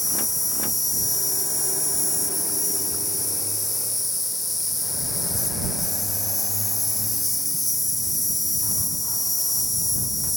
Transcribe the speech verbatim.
(no speech)